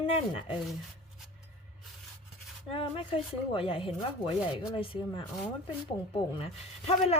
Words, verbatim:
แน่นอ่ะเออเออไม่เคยซื้อหัวใหญ่เห็นว่าหัวใหญ่ก็เลยซื้อมาอ๋อมันเป็นโป่งๆนะถ้าเวลา